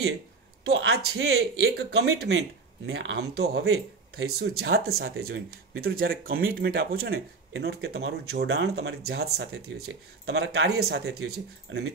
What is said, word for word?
તો આ છે એક કમિટમેન્ટ ને આમ તો હવે થઈશું જાત સાથે જોઈન. મિત્રો જ્યારે કમિટમેન્ટ આપો છો ને એનો અર્થ કે તમારું જોડાણ તમારી જાત સાથે થયું છે, તમારા કાર્ય સાથે થયું છે. અને મિત્રો